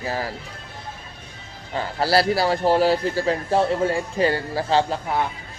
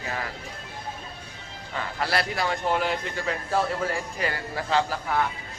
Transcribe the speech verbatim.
นั่นอ่าคันแรกที่เรามาโชว์เลยคือจะเป็นเจ้า Everest เทน นะครับราคา